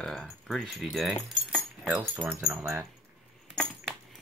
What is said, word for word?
Uh, pretty shitty day. Hailstorms and all that.